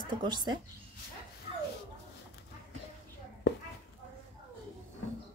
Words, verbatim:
করছে।